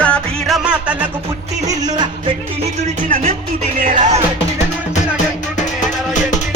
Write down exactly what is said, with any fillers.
వీరమాతలకు పుట్టి నిల్లురా పెట్టి నిదురిచిన నెత్తుడి నేల